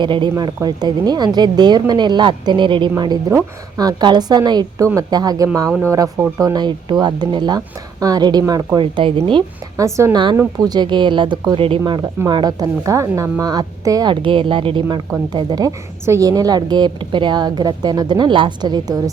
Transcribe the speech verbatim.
Ready ಮಾಡ್ಕೊಳ್ತಾ ಇದ್ದೀನಿ. ಅಂದರೆ ದೇವ್ರ ಮನೆ ಎಲ್ಲ ಅತ್ತೆನೇ ರೆಡಿ ಮಾಡಿದ್ರು. ಕಳಸನ ಇಟ್ಟು ಮತ್ತು ಹಾಗೆ ಮಾವನವರ ಫೋಟೋನ ಇಟ್ಟು ಅದನ್ನೆಲ್ಲ ರೆಡಿ ಮಾಡ್ಕೊಳ್ತಾ ಇದ್ದೀನಿ. ಸೊ ನಾನು ಪೂಜೆಗೆ ಎಲ್ಲದಕ್ಕೂ ರೆಡಿ ಮಾಡಿ ಮಾಡೋ ತನಕ ನಮ್ಮ ಅತ್ತೆ ಅಡುಗೆ ಎಲ್ಲ ರೆಡಿ ಮಾಡ್ಕೊತಾ ಇದ್ದಾರೆ. ಸೊ ಏನೆಲ್ಲ ಅಡುಗೆ ಪ್ರಿಪೇರ್ ಆಗಿರುತ್ತೆ ಅನ್ನೋದನ್ನು ಲಾಸ್ಟಲ್ಲಿ ತೋರಿಸ್ತೀನಿ.